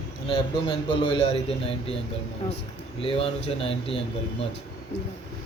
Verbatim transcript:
અને એબ્ડોમેન પર લોયેલા આ રીતે નાઇન્ટી એંગલમાં આવશે. લેવાનું છે નાઇન્ટી એંગલમાં જ.